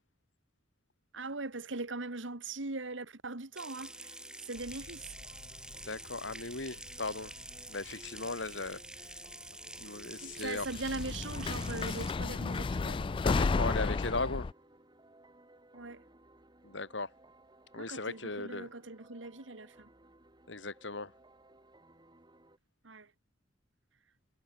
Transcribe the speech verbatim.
Ah ouais, parce qu'elle est quand même gentille, heu, la plupart du temps, hein. C'est Daenerys. D'accord. Ah mais oui, pardon. Bah effectivement là je mauvaise Ça c'est en ça devient la méchante, genre, heu, les trois derniers épisodes. Pour aller avec les dragons? Ouais. D'accord. Ouais, Oui, c'est quand vrai elle que brûle, heu, le quand elle brûle la ville à la fin. Exactement. Ouais.